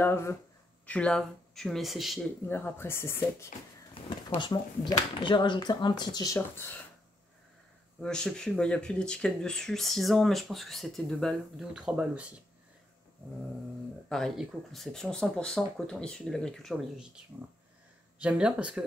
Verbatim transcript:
laves, tu laves, tu mets sécher, une heure après c'est sec. Franchement, bien. J'ai rajouté un petit t-shirt. Euh, je sais plus, il bah, n'y a plus d'étiquette dessus. six ans, mais je pense que c'était deux balles, deux ou trois balles aussi. Euh, pareil, éco-conception, cent pour cent coton issu de l'agriculture biologique. Voilà. J'aime bien parce que